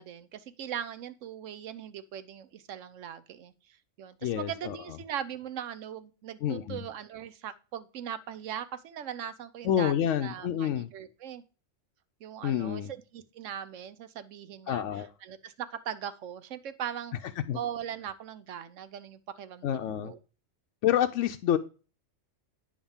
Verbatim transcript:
din kasi kailangan yan two way yan hindi puwedeng yung isa lang lagi, eh, yun. Tas Yes, maganda din yung oo. sinabi mo na ano, wag Mm. nagtuturuan or sak 'wag pinapahiya kasi naranasan ko yun Oo, dati yan, sa mm. manager ko, eh. Yung ano, sa Mm. G-C namin sasabihin niya Oo. ano tas naka-tag ako siyempre parang mawawalan na ako ng gana, gano'n yung pakiramdam Oo. ko. Pero at least dun